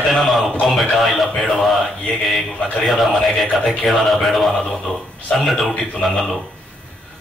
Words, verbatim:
ನಾವು ಒಪ್ಕೊಬೇಕಾ ಇಲ್ಲ ಬೇಡವಾ, ಹೇಗೆ ಇವ್ರನ್ನ ಕರೆಯೋದ ಮನೆಗೆ, ಕತೆ ಕೇಳೋದ ಬೇಡವಾ ಅನ್ನೋದು ಒಂದು ಸಣ್ಣ ಡೌಟ್ ಇತ್ತು ನನ್ನಲ್ಲೂ.